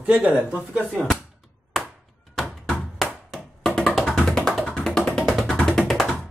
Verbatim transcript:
Ok, galera? Então fica assim, ó.